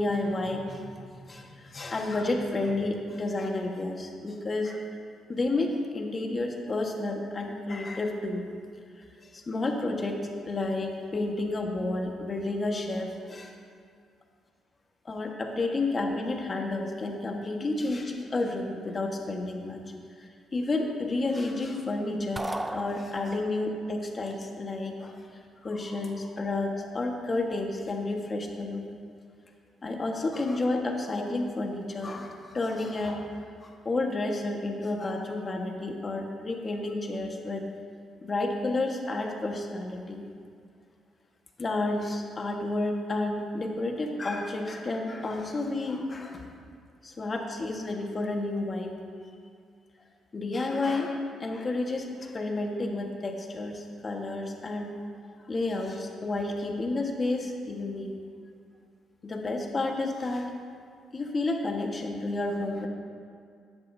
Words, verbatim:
D I Y and budget friendly design ideas because they make interiors personal and creative too. Small projects like painting a wall, building a shelf, or updating cabinet handles can completely change a room without spending much. Even rearranging furniture or adding new textiles like cushions, rugs, or curtains can refresh the look. I also enjoy upcycling furniture, turning an old dresser into a bathroom vanity or repainting chairs with bright colors adds personality. Plants, artwork, and decorative objects can also be swapped seasonally for a new vibe. D I Y encourages experimenting with textures, colors, and layouts while keeping the space unique. The best part is that you feel a connection to your home